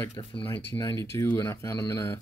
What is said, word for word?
Like they're from nineteen ninety-two, and I found them in a